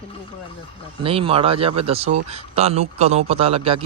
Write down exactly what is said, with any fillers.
ਨਹੀਂ ਮਾੜਾ ਜਿਹਾ ਵੀ ਦੱਸੋ ਤੁਹਾਨੂੰ ਕਦੋਂ ਪਤਾ ਲੱਗਾ ਕਿ